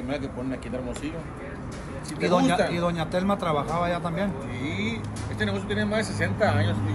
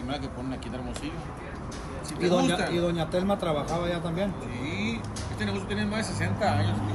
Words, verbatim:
Mira que ponen aquí de Hermosillo. Si te y, doña, gusta. ¿Y doña Telma trabajaba allá también? Sí, este negocio tiene más de sesenta años.